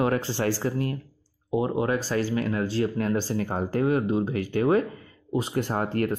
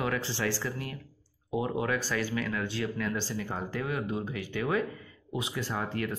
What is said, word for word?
और एक्सरसाइज करनी है और और एक्सरसाइज में एनर्जी अपने अंदर से निकालते हुए और दूर भेजते हुए उसके साथ ये